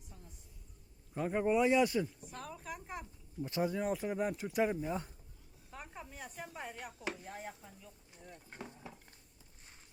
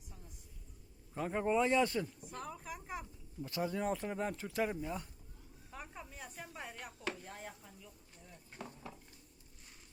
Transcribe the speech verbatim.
Kanka kolay gelsin. Sağ ol kankam. Bu sazın altını ben tutarım ya. Kankam ya sen bayır yak o ya, yapan yok. Evet.